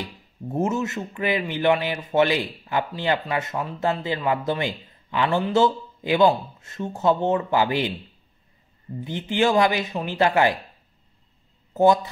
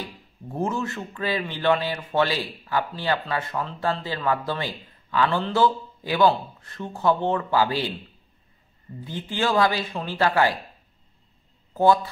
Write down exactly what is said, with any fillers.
গুরু শুক্রের মিলনের ফলে আপনি আপনার সন্তানদের মাধ্যমে আনন্দ এবং সুখবর পাবেন। দ্বিতীয়ভাবে শনি থাকায় কথা